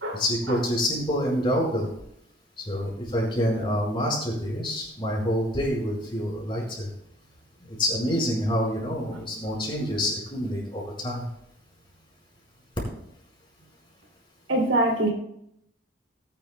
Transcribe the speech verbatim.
It's equal to simple and doable. So if I can uh, master this, my whole day will feel lighter. It's amazing how, you know, small changes accumulate over time. Exactly.